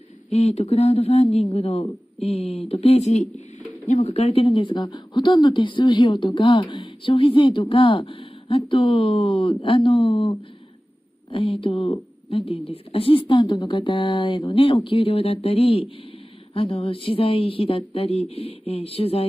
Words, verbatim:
えっと、クラウドファンディングの、えっと、ページにも書かれてるんですが、ほとんど手数料とか、消費税とか、あと、あの、えっと、なんて言うんですか、アシスタントの方へのね、お給料だったり、あの、資材費だったり、えー、取材